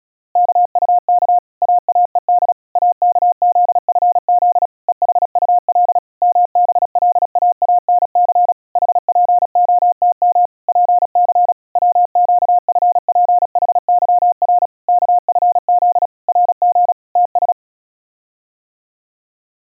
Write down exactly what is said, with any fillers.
(no speech)